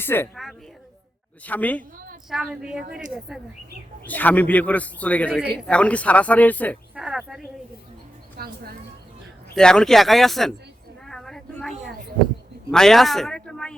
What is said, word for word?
স্বামী স্বামী বিয়ে করে গেছে স্বামী বিয়ে করে চলে গেছে এখন কি সারাসারি হয়েছে সারাসারি হয়ে গেছে তো এখন কি একাই আছেন না আমার একটা মাইয়া আছে মাইয়া আছে